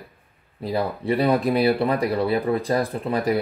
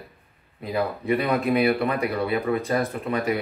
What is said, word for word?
Mirad, yo tengo aquí medio tomate que lo voy a aprovechar. Estos tomates